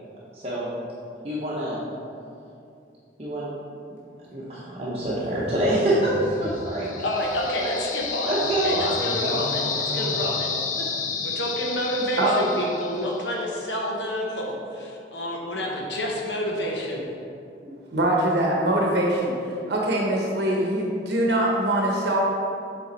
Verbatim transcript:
So you wanna you want I'm so tired today. I'm so sorry. All right, okay, let's skip on. I'm so Okay, let's go to sorry. ramen. Let's go to ramen. We're talking motivation, Oh, people. We're not trying to sell them or, or whatever. Just motivation. Roger that. Motivation. Okay, Miss Lee, you do not want to sell